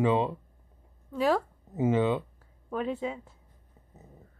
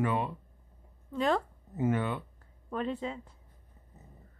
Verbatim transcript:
No. No? No. What is it?